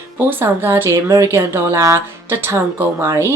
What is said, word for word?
ပို့ဆောင်ခချင်း American Dollar တစ်ထောင်ကုန်ပါတယ်